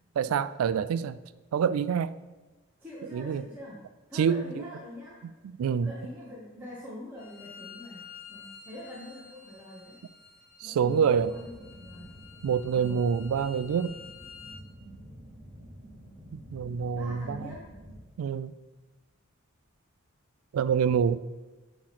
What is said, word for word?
Tại sao? Tớ giải thích rồi. Có gợi ý nghe. Chịu Gợi ý chưa? gì? Chịu chưa? Thôi Chịu. bây giờ tí nữa gợi ý nhá. Ừ. Gợi ý về, về số người, về số người. Đấy, thế là gần như là câu trả lời rồi đấy. Một Số người mù, à? ba người câu trả lời. Một người mù, ba người điếc. Người mù, Ba ba. thằng biết. Ừ. Và một người mù.